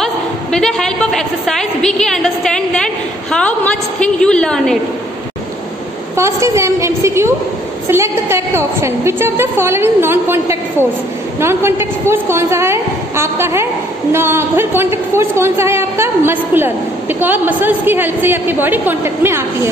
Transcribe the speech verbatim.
With the help of exercise, we can understand then how much thing you learn it. First is M C Q. Select the correct option. Which of the following non-contact force? Non-contact force कौन सा है? आपका है contact force कौन सा है आपका? Muscular. Because muscles की help से ही आपकी body contact में आती है.